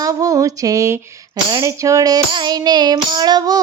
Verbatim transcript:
આવવું છે, રણછોડ રાયને મળવું